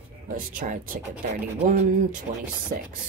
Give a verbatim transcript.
Let's try ticket thirty-one twenty-six.